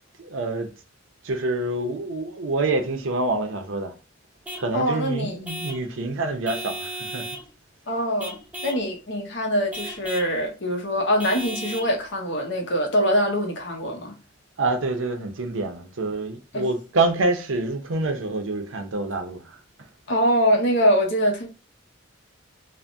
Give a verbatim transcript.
呃，就是我我也挺喜欢网络小说的，可能就哦，是女那你女频看的比较少。哦，那你你看的就是，比如说哦，南屏其实我也看过那个《斗罗大陆》，你看过吗？啊，对，这个很经典了，就是呃我刚开始入坑的时候就是看《斗罗大陆》。哦，那个我记得特